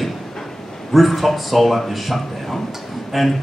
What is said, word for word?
Rooftop solar is shut down, and